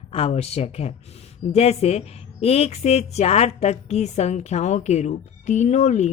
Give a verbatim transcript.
आवश्यक है। जैसे एक से चार तक की संख्याओं के रूप तीनों